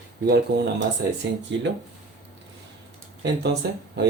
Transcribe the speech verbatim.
igual con una masa de cien kilos. Entonces voy